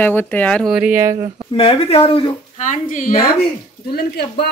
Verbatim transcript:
वो तैयार हो रही है। मैं भी तैयार हो जाऊं? हाँ जी, मैं भी दुल्हन के अब्बा